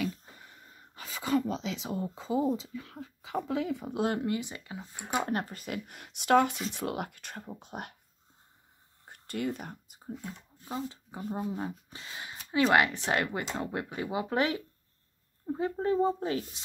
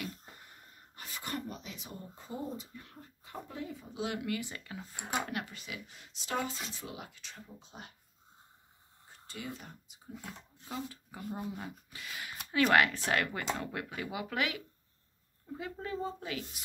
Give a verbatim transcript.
I forgot what it's all called. I can't believe I've learnt music and I've forgotten everything. Starting to look like a treble clef. Could do that, couldn't I? Oh God, I've gone wrong now. Anyway, so with my wibbly wobbly, wibbly wobbly.